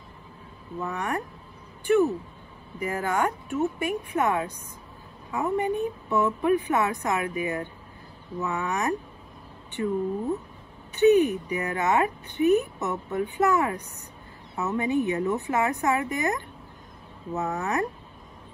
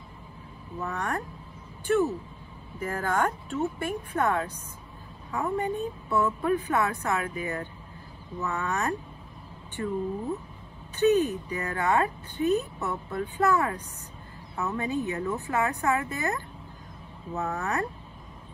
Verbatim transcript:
One, two. There are two pink flowers. How many purple flowers are there? One, two, three. There are three purple flowers. How many yellow flowers are there? One,